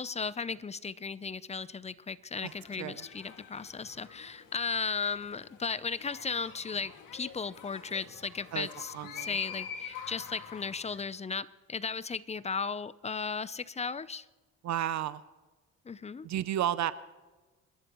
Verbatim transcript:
So if I make a mistake or anything, it's relatively quick and I can That's pretty much good. speed up the process. So, um, but when it comes down to like people portraits, like if Oh, it's it's longer. say like just like from their shoulders and up, eh, that would take me about uh six hours. Wow. hmm Do you do all that